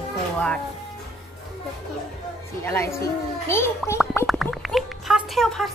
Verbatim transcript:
ขวดสีอะไรสีนี่นี่นี่นี่พาสเทลพาส